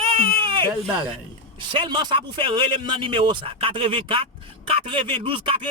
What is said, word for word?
Belle bagaille. Seulement ça pour faire relève dans numéro ça. quatre-vingt-quatre, quatre-vingt-douze, quatre-vingt-douze.